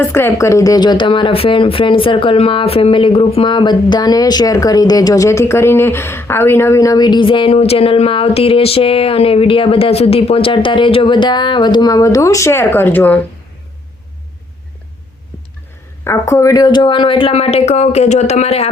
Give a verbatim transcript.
Subscribe કરી દેજો, તમારા ફ્રેન્ડ ફ્રેન્ડ સર્કલમાં, ફેમિલી ગ્રુપમાં બધાને શેર કરી દેજો, જેથી કરીને આવી નવી નવી ડિઝાઇનો ચેનલમાં આવતી રહેશે અને વિડીયો બધા સુધી પહોંચાડતા રહેજો. બધા વધુમાં વધુ શેર કરજો. આખો વિડીયો જોવાનો એટલા માટે કહું કે જો તમારે